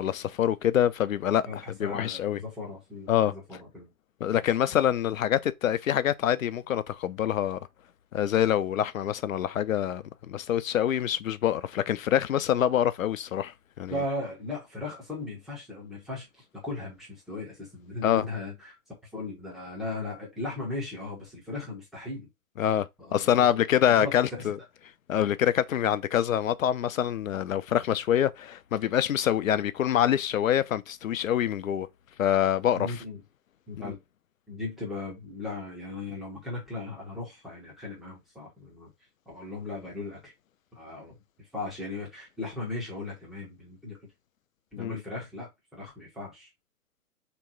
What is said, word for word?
ولا السفر وكده، فبيبقى لا بيبقى وحش حاسسها قوي. زفرة في في اه. زفرة كده. لكن مثلا الحاجات الت... في حاجات عادي ممكن اتقبلها، آه، زي لو لحمه مثلا ولا حاجه ما استوتش قوي مش مش بقرف، لكن فراخ مثلا لا بقرف قوي الصراحه يعني. لا لا، فراخ اصلا ما ينفعش ما ينفعش ناكلها مش مستويه اساسا، بنبقى اه. منها صباح الفل ده. لا لا، اللحمه ماشي اه، بس الفراخ مستحيل. اه اصل انا قبل ما كده جربتش اكلت، تحس. قبل كده اكلت من عند كذا مطعم مثلا لو فراخ مشويه ما بيبقاش مسوي يعني، بيكون معلي الشوايه فما بتستويش قوي من جوه فبقرف. م- م. لا، دي بتبقى لا يعني. أنا لو مكانك لا، انا اروح يعني اتخانق معاهم الصراحه، اقول لهم لا غيروا لي الاكل. آه، ما ينفعش يعني. اللحمه ماشي اقول لك تمام، انما مم. الفراخ لا، الفراخ ما ينفعش.